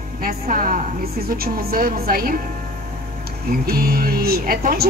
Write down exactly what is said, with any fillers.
nessa, nesses últimos anos aí. Muito e mais. É tão